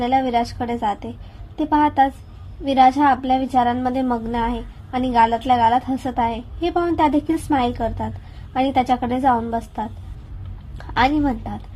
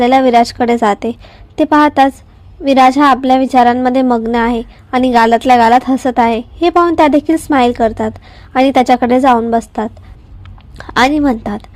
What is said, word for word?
आपल्याला विराजकडे जाते. ते पाहताच विराज हा आपल्या विचारांमध्ये मग्न आहे आणि गालातल्या गालात हसत आहे. हे पाहून त्या देखील स्माईल करतात आणि त्याच्याकडे जाऊन बसतात आणि म्हणतात,